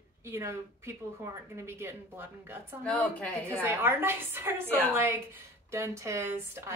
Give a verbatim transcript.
you know, people who aren't going to be getting blood and guts on them. Okay, because yeah. they are nicer. So, yeah. like, dentist,